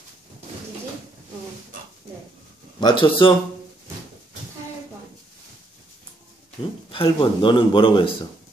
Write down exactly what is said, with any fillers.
뭐지? 어. 네. 맞췄어? 팔 번. 응? 팔 번. 너는 뭐라고 했어?